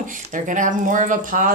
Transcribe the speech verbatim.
they're going to have more of a positive